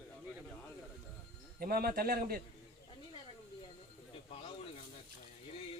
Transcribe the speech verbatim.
ஏமா தள்ள இறங்க முடியாது.